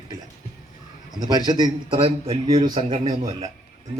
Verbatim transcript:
കിട്ടില്ല. അന്ന് പരിഷത്ത് ഇത്രയും വലിയൊരു സംഘടനയൊന്നുമല്ല.